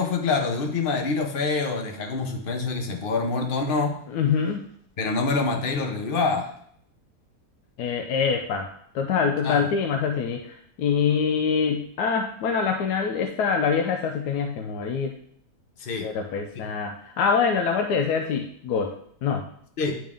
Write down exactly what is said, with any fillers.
fue claro, de última deliro feo, deja como suspenso de que se pudo haber muerto o no, uh-huh. pero no me lo maté y lo revivá. Eh, epa, total, total, ah. sí, más así. Y, ah, bueno, a la final, esta, la vieja esta sí tenía que morir. Sí. Pero pues, sí. ah, ah, bueno, la muerte de Cersei, God, no. Sí.